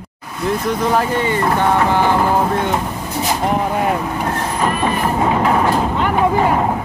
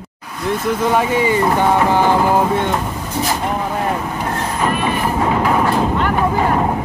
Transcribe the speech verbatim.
Disusul lagi sama mobil oren. Mana mobilnya?